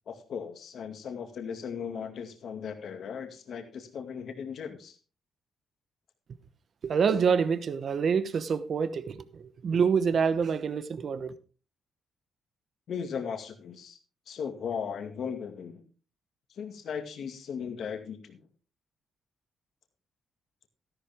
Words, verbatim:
Of course, and some of the lesser known artists from that era, it's like discovering hidden gems. I love Johnny Mitchell. Her lyrics were so poetic. Blue is an album I can listen to on repeat. Blue is a masterpiece, so raw and vulnerable. Feels like she's singing directly to you.